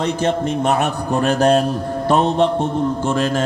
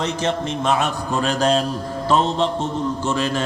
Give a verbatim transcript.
সবাইকে আপনি মাফ করে দেন, তওবা কবুল করে নেন।